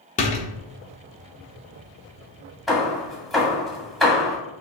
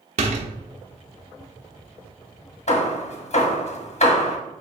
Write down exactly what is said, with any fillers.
(no speech)